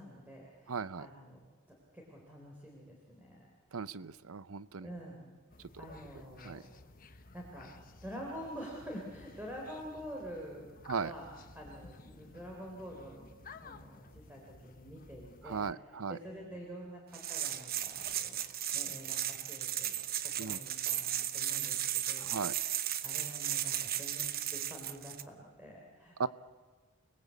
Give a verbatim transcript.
なので、はいはい。あの、結構楽しみですね。楽しみです。あ、本当に。うん。ちょっと、あのはい。なんかドラゴンボールドラゴンボールはい。はあのドラゴンボールをあの小さい時に見ていて、はいはい。でそれでいろんな方がなんかあの、ね、描かっていてうん。僕も見たなと思うんですけど、はい。あれはもうなんか全然して感じだったので。あ